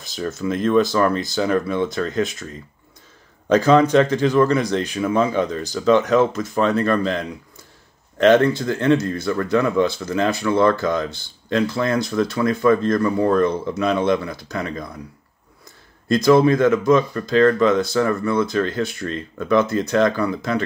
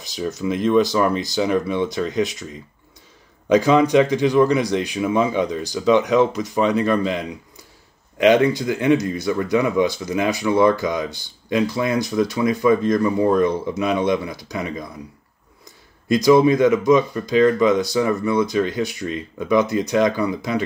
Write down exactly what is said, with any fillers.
officer from the U S Army Center of Military History. I contacted his organization, among others, about help with finding our men, adding to the interviews that were done of us for the National Archives, and plans for the twenty-five year memorial of nine eleven at the Pentagon. He told me that a book prepared by the Center of Military History about the attack on the Pentagon